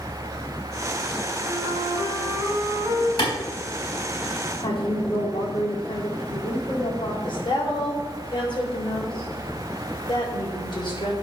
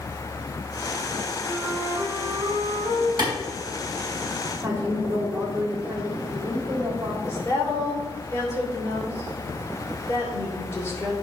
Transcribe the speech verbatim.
Is that all? Answer the no's. That we just